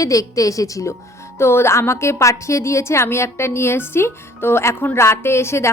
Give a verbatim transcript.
দেখতে এসেছিল, তো আমাকে পাঠিয়ে দিয়েছে, আমি একটা নিয়ে এসেছি। তো এখন রাতে এসে